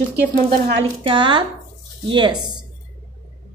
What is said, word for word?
شوف كيف منظرها على الكتاب. يس